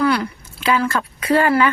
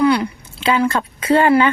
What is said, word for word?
การขับเคลื่อนนะคะ